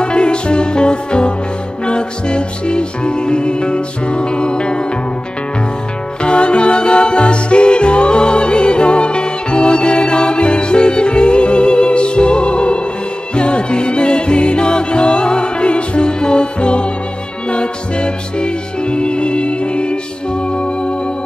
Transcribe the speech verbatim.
αγάπη σου ποθώ να ξεψυχήσω. Αν αγαπάς χειρόνιδο, ποτέ να μην ξυπνήσω, γιατί με την αγάπη σου ποθώ να ξεψυχήσω.